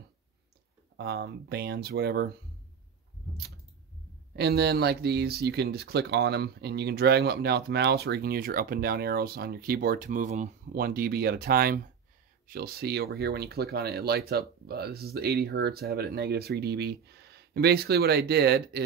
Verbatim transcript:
um, bands, whatever. And then like these, you can just click on them and you can drag them up and down with the mouse, or you can use your up and down arrows on your keyboard to move them one D B at a time. As you'll see over here when you click on it, it lights up. Uh, this is the eighty hertz. I have it at negative three D B. And basically what I did is